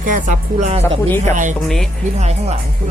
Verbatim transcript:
แค่ซับคู่ล่างกับนี้กับตรงนี้มิดไฮข้างหลัง